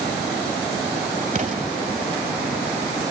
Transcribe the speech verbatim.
(no speech)